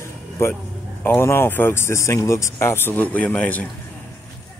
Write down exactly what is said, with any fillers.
But all in all, folks, this thing looks absolutely amazing.